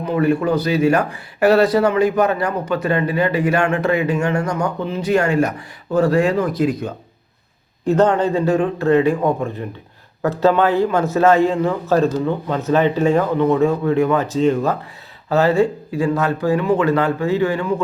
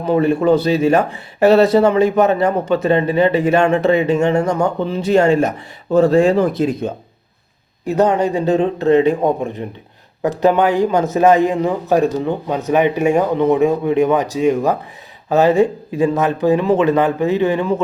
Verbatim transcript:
മുകളിൽ ക്ലോസ് ചെയ്തില്ല. ഏകദേശം നമ്മൾ ഈ പറഞ്ഞ മുപ്പത്തിരണ്ടിന് ഇടയിലാണ് ട്രേഡിംഗ് ആണ്. നമ്മൾ ഒന്നും ചെയ്യാനില്ല, വെറുതെ നോക്കിയിരിക്കുക. ഇതാണ് ഇതിൻ്റെ ഒരു ട്രേഡിംഗ് ഓപ്പർച്യൂണിറ്റി. വ്യക്തമായി മനസ്സിലായി എന്ന് കരുതുന്നു. മനസ്സിലായിട്ടില്ലെങ്കിൽ ഒന്നും കൂടി വീഡിയോ വാച്ച് ചെയ്യുക. അതായത് ഇതിന് നാൽപ്പതിന് മുകളിൽ നാൽപ്പത് ഇരുപതിന് മുകളിൽ